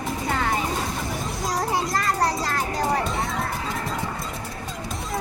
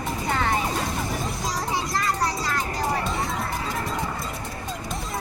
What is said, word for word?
ใช่ค่ะนิวเทลล่าละลายไปหมดแล้ว